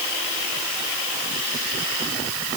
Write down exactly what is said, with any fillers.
(no speech)